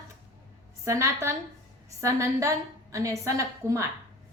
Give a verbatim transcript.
સનાતન, સનંદન અને સનક કુમાર